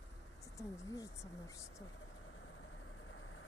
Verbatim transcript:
Титан движется в нашу сторону.